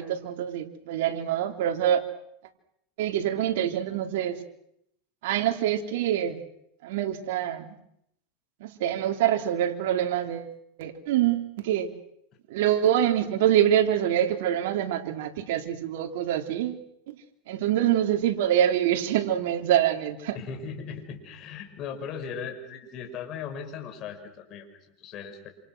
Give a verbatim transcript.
juntos y pues ya ni modo, pero solo hay que ser muy inteligente, entonces, ay, no sé, es que a mí me gusta, no sé, me gusta resolver problemas de, de- mm, que luego en mis tiempos libres resolvía de que problemas de matemáticas y sudokus así, entonces no sé si podría vivir siendo mensa, la neta. No, pero si eres, si, si estás medio mensa, no sabes que estás medio mensa, entonces eres feliz.